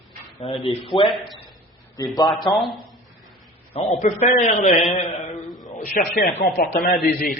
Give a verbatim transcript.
euh, des fouettes, des bâtons. Non, on peut faire euh, chercher un comportement désiré